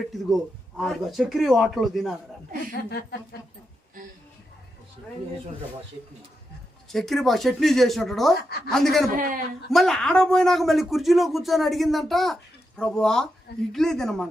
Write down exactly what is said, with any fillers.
ఇదిగో ఆడుగో చక్రి వాటర్లో తినాలి చక్రి బా చట్నీ చేసి ఉంటాడు అందుకని మళ్ళీ ఆడపోయినాక మళ్ళీ కుర్చీలో కూర్చొని అడిగిందంట ప్రభువా ఇడ్లీ తినమని